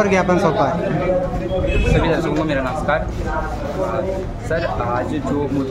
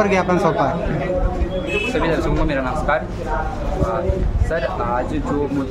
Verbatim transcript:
ज्ञापन सौंपा है। सभी दर्शकों को मेरा नमस्कार। सर, आज जो